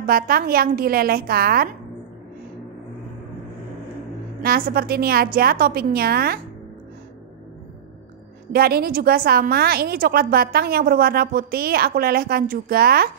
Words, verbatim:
batang yang dilelehkan. Nah, seperti ini aja toppingnya. Dan ini juga sama, ini coklat batang yang berwarna putih aku lelehkan juga.